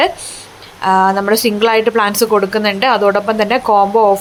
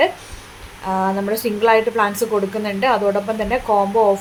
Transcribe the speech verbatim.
നമ്മുടെ സിംഗിളായിട്ട് പ്ലാൻസ് കൊടുക്കുന്നുണ്ട്. അതോടൊപ്പം തന്നെ കോംബോ